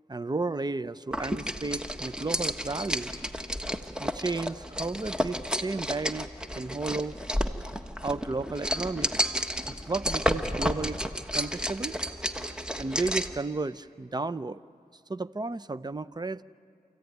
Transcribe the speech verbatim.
and rural areas to anticipate the global value chains. However, this same dynamic can hollow out local economies. If work becomes globally contestable and wages converge downward, so the promise of democratic